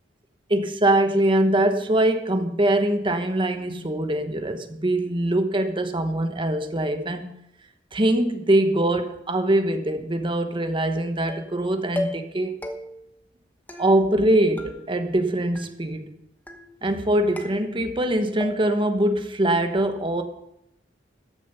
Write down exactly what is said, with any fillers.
Exactly, and that's why comparing timeline is so dangerous. We look at the someone else's life and think they got away with it without realizing that growth and decay operate at different speed. And for different people, instant karma would flatter or